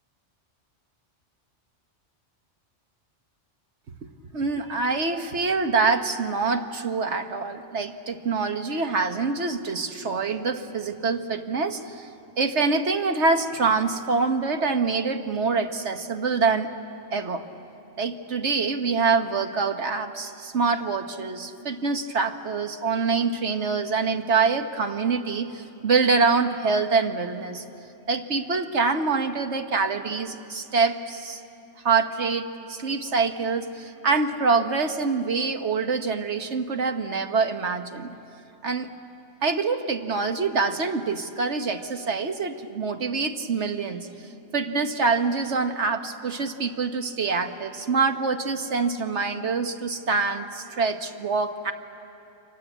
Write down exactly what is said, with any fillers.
Mm, I feel that's not true at all. Like, technology hasn't just destroyed the physical fitness. If anything, it has transformed it and made it more accessible than ever. Like, today, we have workout apps, smartwatches, fitness trackers, online trainers, an entire community built around health and wellness. Like, people can monitor their calories, steps, heart rate, sleep cycles, and progress in way older generation could have never imagined. And I believe technology doesn't discourage exercise, it motivates millions. Fitness challenges on apps pushes people to stay active. Smartwatches sends reminders to stand, stretch, walk,